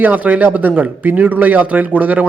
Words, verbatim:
യാത്രയിലെ അബദ്ധങ്ങൾ പിന്നീടുള്ള യാത്രയിൽ ഗുണകരമാണ്.